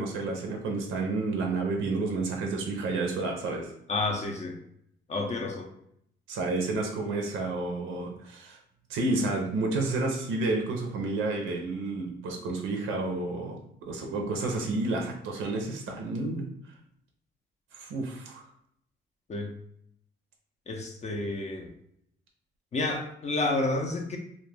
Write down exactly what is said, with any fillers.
No sé, la escena cuando está en la nave viendo los mensajes de su hija ya de su edad, ¿sabes? Ah, sí, sí. Ah, tienes razón. O sea, escenas como esa o... o- Sí, o sea, muchas escenas así de él con su familia y de él, pues, con su hija o, o sea, o cosas así, las actuaciones están... Uf. Sí. Este. Mira, la verdad es que